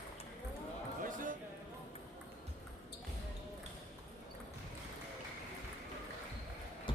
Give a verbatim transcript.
나이스.